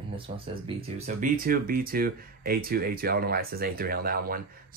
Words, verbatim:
And this one says B two. So B two, B two, A two, A two. I don't know why it says A three on that one.